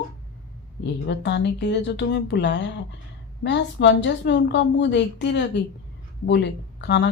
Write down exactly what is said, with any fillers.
यही बताने के लिए तो तुम्हें बुलाया है। मैं असमंजस में उनका मुंह देखती रह गई। बोले, खाना